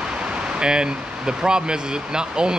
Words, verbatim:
And the problem is, is not only